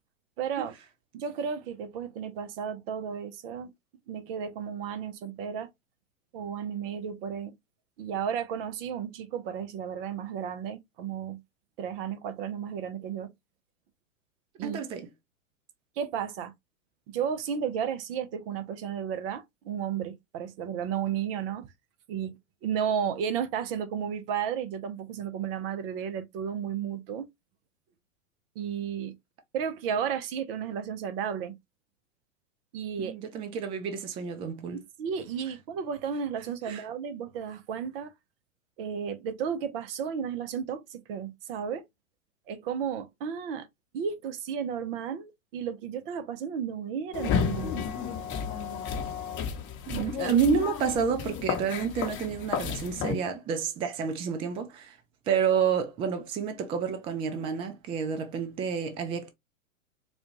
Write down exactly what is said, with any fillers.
Pero yo creo que después de tener pasado todo eso, me quedé como un año soltera o un año y medio por ahí. Y ahora conocí a un chico, para decir la verdad, más grande, como tres años, cuatro años más grande que yo. Ah, ¿te ¿Y gusta bien? qué pasa? Yo siento que ahora sí estoy con una persona de verdad, un hombre, parece la verdad, no un niño, ¿no? Y no, y él no está siendo como mi padre, y yo tampoco siendo como la madre de él, es todo muy mutuo. Y creo que ahora sí estoy en una relación saludable. Y Yo también quiero vivir ese sueño de un pool. sí, y cuando vos estás en una relación saludable, vos te das cuenta eh, de todo lo que pasó en una relación tóxica, ¿sabes? Es como, ah, y esto sí es normal, y lo que yo estaba pasando no era normal. Es A como, mí no me ha pasado porque realmente no he tenido una relación seria desde hace muchísimo tiempo, pero bueno, sí me tocó verlo con mi hermana, que de repente había